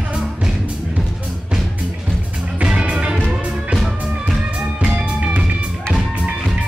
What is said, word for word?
(no speech)